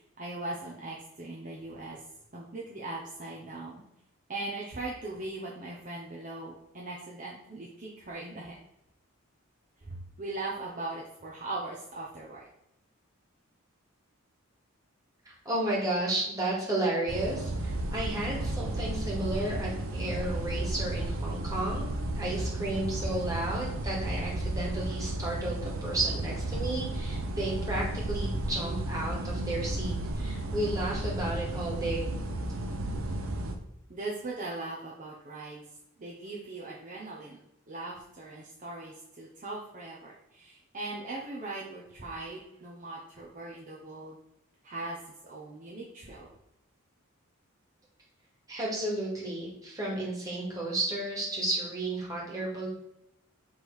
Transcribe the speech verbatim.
I was on X two in the U S, completely upside down. And I tried to wave at my friend below and accidentally kicked her in the head. We laughed about it for hours afterward. Oh my gosh, that's hilarious. I had something similar at Air Racer in Hong Kong. I screamed so loud that I accidentally startled the person next to me. They practically jumped out of their seat. We laughed about it all day. That's what I love about rides. They give you adrenaline, laughter, and stories to tell forever. And every ride we tried, no matter where in the world, has its own unique thrill. Absolutely. From insane coasters to serene hot air balloons.